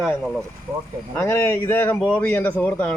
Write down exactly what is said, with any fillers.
എന്നുള്ളത്. അങ്ങനെ ഇദ്ദേഹം ബോബി എൻ്റെ സുഹൃത്താണ്.